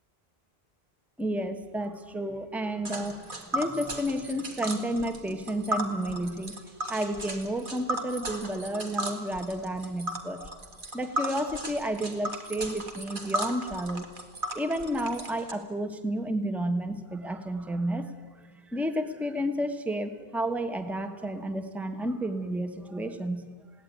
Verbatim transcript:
Yes, that's true. And uh, this destination strengthened my patience and humility. I became more comfortable being a learner rather than an expert. The curiosity I developed stayed with me beyond travel. Even now, I approach new environments with attentiveness. These experiences shape how I adapt and understand unfamiliar situations.